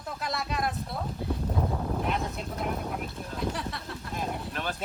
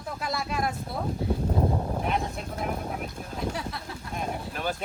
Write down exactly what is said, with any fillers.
तो कलाकार असतो. नमस्कार.